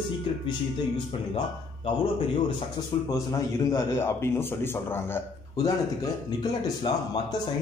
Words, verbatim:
Secret விஷயத்தை use பண்ணி தான் அவ்வளோ பெரிய ஒரு சக்ஸஸ்ஃபுல் பர்சனாக இருந்தார் அப்படின்னு சொல்லி சொல்கிறாங்க. உதாரணத்துக்கு நிக்கோலா டெஸ்லா மற்ற